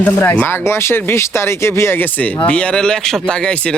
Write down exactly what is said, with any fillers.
মাঘ মাসের বিশ তারিখে বিয়া গেছে, বিয়ার এলো এক সপ্তাহ আগে আইছে